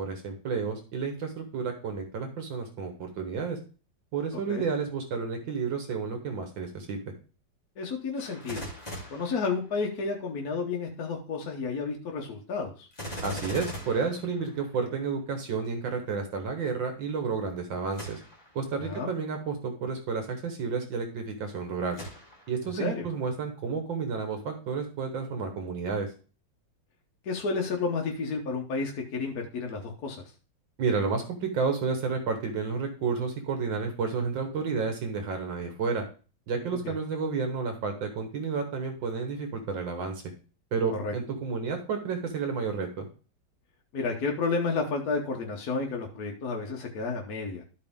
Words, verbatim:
mejores empleos y la infraestructura conecta a las personas con oportunidades. Por eso lo Ok, ideal es buscar un equilibrio según lo que más se necesite. eso tiene sentido. ¿Conoces algún país que haya combinado bien estas dos cosas y haya visto resultados? Así es, Corea del Sur invirtió fuerte en educación y en carreteras tras la guerra y logró grandes avances. Costa Rica Ya, también apostó por escuelas accesibles y electrificación rural. Y ¿en estos ejemplos serio? muestran cómo combinar ambos factores puede transformar comunidades. ¿Qué suele ser lo más difícil para un país que quiere invertir en las dos cosas? Mira, lo más complicado suele ser repartir bien los recursos y coordinar esfuerzos entre autoridades sin dejar a nadie fuera, ya que los Entiendo. cambios de gobierno o la falta de continuidad también pueden dificultar el avance. Pero, ¿en Correcto. tu comunidad cuál crees que sería el mayor reto? Mira, aquí el problema es la falta de coordinación y que los proyectos a veces se quedan a media.